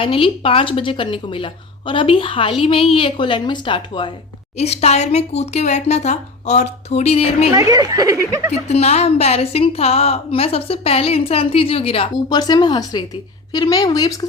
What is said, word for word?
Finally पाँच बजे करने को मिला और अभी हाल ही में ही ये एकोलैंड में स्टार्ट हुआ है। इस टायर में कूद के बैठना था और थोड़ी देर में कितना एम्बैरेसिंग था। मैं सबसे पहले इंसान थी जो गिरा, ऊपर से मैं हंस रही थी। फिर मैं वेव्स के